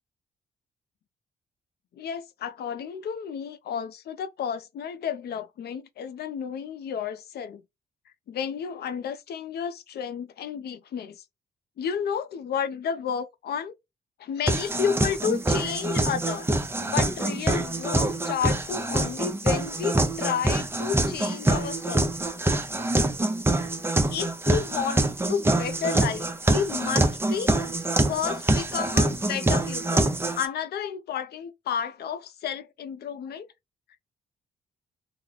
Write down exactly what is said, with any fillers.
Yes, according to me, also the personal development is the knowing yourself. When you understand your strength and weakness, you know what the work on. Many people to change others, but real growth starts only when we try to change ourselves. If we want to better life, we must be first become a better people. Another important part of self improvement